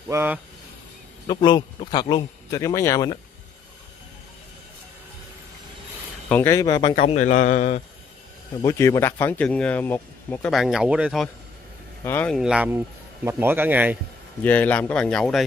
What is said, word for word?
uh, đúc luôn, đúc thật luôn trên cái mái nhà mình đó. Còn cái ban công này là buổi chiều mà đặt khoảng chừng một một cái bàn nhậu ở đây thôi. Đó, làm mệt mỏi cả ngày về làm cái bàn nhậu ở đây.